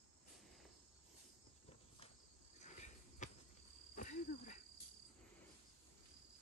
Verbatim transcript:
아이고 그래.